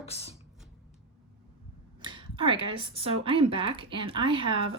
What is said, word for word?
All right guys, so I am back and I have